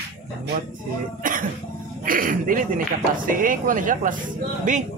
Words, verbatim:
Buat si dili din ka klase A, kuha na siya, class B.